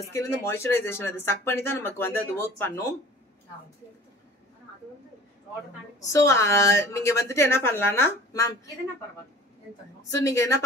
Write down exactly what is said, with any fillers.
Skin வந்து moisturisation அது chuck பண்ணி தான் நமக்கு வந்து அது வர்க் பண்ணும். சோ நீங்க வந்துட்டு என்ன பண்ணலாம்னா மேம் சோ நீங்க என்ன